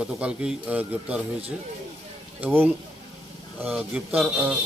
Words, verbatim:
গতকালকেই গ্রেপ্তার হয়েছে এবং গ্রেপ্তার